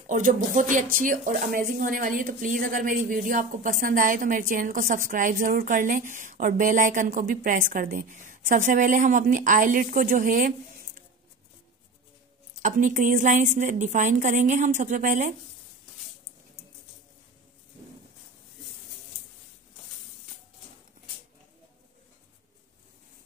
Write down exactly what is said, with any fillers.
और जो बहुत ही अच्छी और अमेजिंग होने वाली है। तो प्लीज अगर मेरी वीडियो आपको पसंद आए तो मेरे चैनल को सब्सक्राइब जरूर कर लें और बेल आइकन को भी प्रेस कर दें। सबसे पहले हम अपनी आईलिड को जो है अपनी क्रीज लाइन इसमें डिफाइन करेंगे। हम सबसे पहले